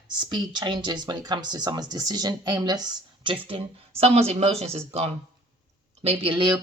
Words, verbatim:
speed changes when it comes to someone's decision, aimless, drifting. Someone's emotions is gone. Maybe a Leo